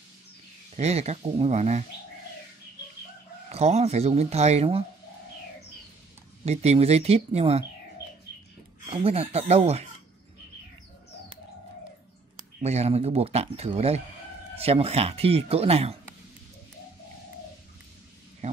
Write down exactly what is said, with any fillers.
Thế thì các cụ mới bảo này, khó phải dùng đến thầy đúng không? Đi tìm cái dây thít nhưng mà không biết là tận đâu rồi. Bây giờ là mình cứ buộc tạm thử ở đây xem nó khả thi cỡ nào.